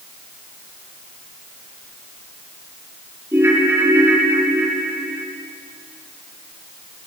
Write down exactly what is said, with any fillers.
(no speech)